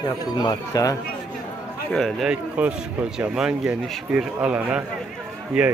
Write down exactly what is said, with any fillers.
yapılmakta. Şöyle koskocaman geniş bir alana yayılmış.